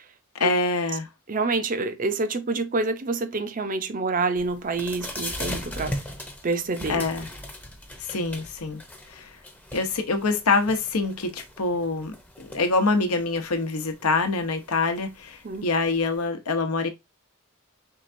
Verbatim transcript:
É. Realmente, esse é o tipo de coisa que você tem que realmente morar ali no país por um tempo pra perceber. É. Sim, sim. Eu se eu gostava, assim, que, tipo é igual uma amiga minha foi me visitar, né, na Itália, Hum. e aí ela ela mora em